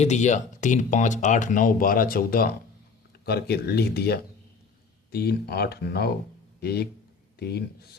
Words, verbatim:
दिया तीन पाँच आठ नौ बारह चौदह करके लिख दिया, तीन आठ नौ एक तीन